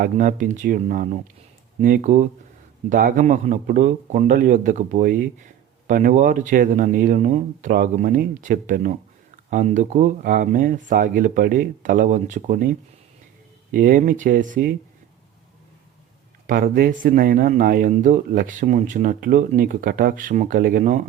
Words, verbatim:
ఆజ్ఞాపించి ఉన్నాను. నీకు దాహమగునప్పుడు కుండల యొద్దకు పోయి పనివారు చేదిన నీళ్లను త్రాగుమని చెప్పెను. అందుకు ఆమె సాగిలపడి తల వంచుకొని, ఏమి చేసి పరదేశినైన నా యందు లక్ష్యముంచినట్లు నీకు కటాక్షము కలిగెనో